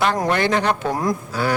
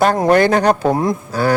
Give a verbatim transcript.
ตั้งไว้นะครับผมอ่า